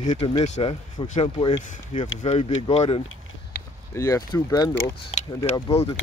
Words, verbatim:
hit and miss. Eh? For example, if you have a very big garden and you have two brandlets and they are both at